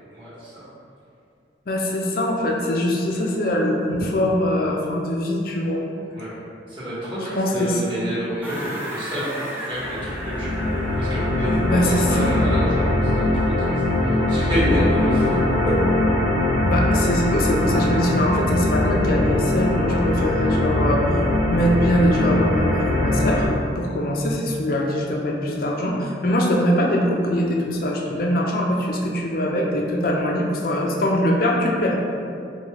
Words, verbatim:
Bah, c'est ça en fait, c'est juste ça, c'est, heu, le confort, heu, enfin de vie purement. Je pense que c'est bah, c'est ça. Bah, c'est c'est pour c'est pour ça que je me dis: «Mais en fait, ça sert à quoi de garder une sœur?» Je préférerais genre, heu, m'être bien déjà avec ma mère et ma sœur. Pour commencer, c'est celui à qui je donnerais le plus d'argent. Mais moi, je donnerais pas des propriétés, tout ça. Je te donne l'argent, après tu fais ce que tu veux avec, tu es totalement libre. Si tu as si tu as envie de le perdre, tu le perds.